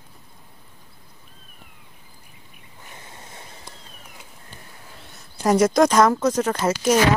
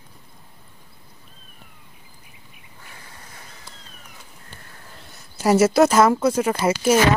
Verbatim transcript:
자, 이제 또 다음 곳으로 갈게요.